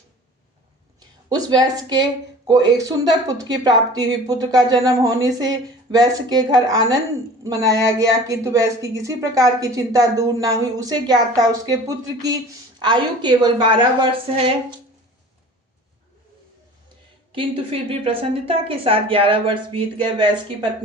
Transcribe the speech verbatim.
उस वैश्य के को एक सुंदर पुत्र की प्राप्ति हुई। पुत्र का जन्म होने से वैश्य के घर आनंद मनाया गया, किंतु वैश्य की किसी प्रकार की चिंता दूर न हुई। उसे ज्ञात था उसके पुत्र की आयु केवल बारह वर्ष है, किंतु फिर भी प्रसन्नता के साथ ग्यारह वर्ष बीत गए। वैश्य की पत्नी